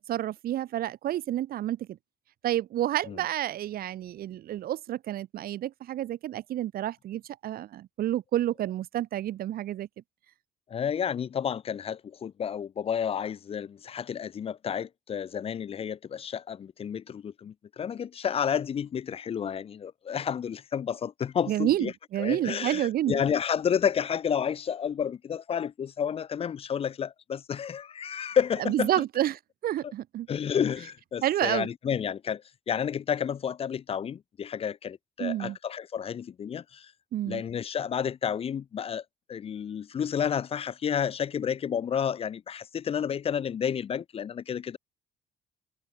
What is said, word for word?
أتصرّف فيها، فلأ كويس إن أنت عملت كده. طيب وهل إمم. بقى يعني ال الأسرة كانت مأيّداك في حاجة زي كده؟ أكيد أنت رايح تجيب شقة كلّه كلّه كان مستمتع جدًا بحاجة زي كده. آآ يعني طبعًا كان هات وخُد بقى، وبابايا عايز المساحات القديمة بتاعة زمان اللي هي بتبقى الشقة بميتين متر وتلتمية متر، أنا جِبت شقة على قدّي مية متر حلوة يعني الحمد لله انبسطت مبسوط بيها جميل، تمام، جميل، حلو جدًا. يعني حضرتك يا حاج لو عايز شقة أكبر من كده ادفع لي فلوسها وأنا تمام مش هاقول لك لأ، بس أ بالضبط. حلو بس أوي. يعني تمام يعني كان يعني أنا جِبتها كمان في وقت قبل التعويم، دي حاجة كانت إمم. أكتر حاجة فرحتني في الدنيا، إمم. لإن الشقة بعد التعويم بقى الفلوس اللي أنا هادفعها فيها شاكب راكب عمرها يعني ب حسّيت إن أنا بقيت أنا اللي مداين البنك، لإن أنا كده، كده